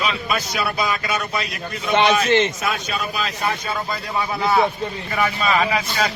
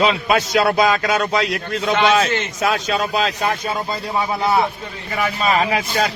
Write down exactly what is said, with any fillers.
दोन पाचशे रुपये, अकरा रुपये, एकवीस रुपये, सहाशे रुपये, सहाशे रुपये दे बाबाला.